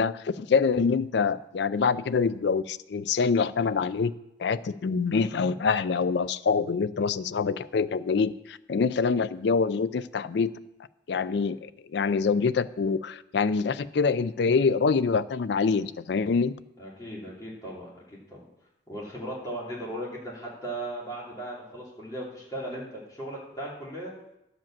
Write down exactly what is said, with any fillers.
قادر ان انت يعني بعد كده تبقى انسان يعتمد عليه في حته البيت او الاهل او الاصحاب، اللي انت مثلا صحابك يحتاجك هتلاقيه. ان انت لما تتجوز وتفتح بيت يعني يعني زوجتك، ويعني من الاخر كده انت ايه، راجل يعتمد عليه، انت فاهمني؟ اكيد اكيد طبعا، اكيد طبعا. والخبرات طبعا دي ضروريه جدا، حتى بعد بقى ما تخلص كليه وتشتغل انت في شغلك بتاع الكليه.